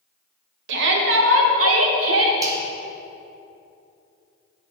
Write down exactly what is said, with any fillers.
ten hours? Are you kidding?